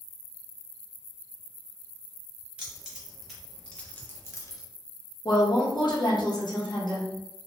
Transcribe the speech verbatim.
Boil one quart of lentils until tender.